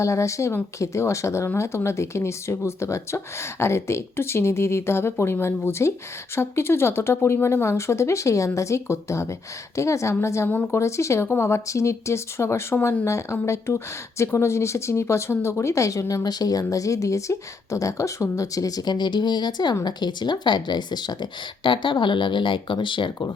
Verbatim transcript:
Colour আসে এবং খেতেও অসাধারণ হয়। তোমরা দেখে নিশ্চয়ই বুঝতে পারছো। আর এতে একটু চিনি দিয়ে দিতে হবে পরিমাণ বুঝেই। সব কিছু যতটা পরিমাণে মাংস দেবে সেই আন্দাজেই করতে হবে, ঠিক আছে। আমরা যেমন করেছি সেরকম। আবার চিনির টেস্ট সবার সমান নয়, আমরা একটু যে কোনো জিনিসে চিনি পছন্দ করি, তাই জন্য আমরা সেই আন্দাজেই দিয়েছি। তো দেখো সুন্দর চিলি চিকেন রেডি হয়ে গেছে। আমরা খেয়েছিলাম ফ্রায়েড রাইসের সাথে। টাটা, ভালো লাগলে লাইক কমেন্ট শেয়ার করো।